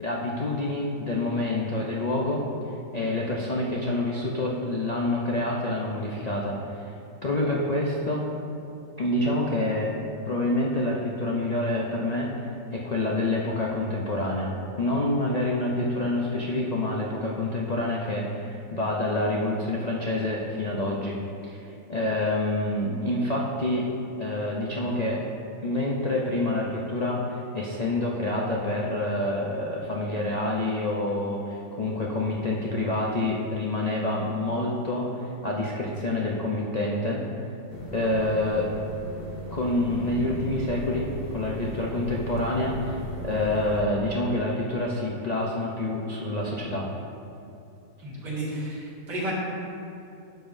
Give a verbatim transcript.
le abitudini del momento e del luogo e le persone che ci hanno vissuto l'hanno creata e l'hanno modificata. Proprio per questo diciamo che probabilmente l'architettura migliore per me è quella dell'epoca contemporanea, non magari un'architettura nello specifico, ma l'epoca contemporanea che va dalla rivoluzione francese fino ad oggi. Ehm, infatti eh, diciamo che mentre prima l'architettura, essendo creata per eh, famiglie reali o comunque committenti privati, rimaneva molto a discrezione del committente, eh, con, negli ultimi secoli, con l'architettura contemporanea, eh, diciamo che l'architettura si plasma più sulla società. Quindi prima